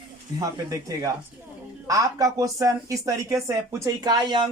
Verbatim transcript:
यहाँ पे देखिएगा आपका क्वेश्चन इस तरीके से पूछे इकाई अंक